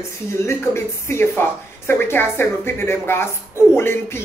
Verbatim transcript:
feel a little bit safer, so we can send our people them go school in peace.